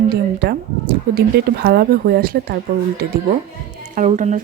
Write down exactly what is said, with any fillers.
ডিমটা। তো ডিমটা একটু ভালোভাবে হয়ে আসলে তারপর উল্টে দিব। আর উল্টানোর